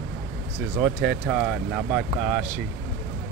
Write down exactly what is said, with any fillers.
Sizothetha nabaqashi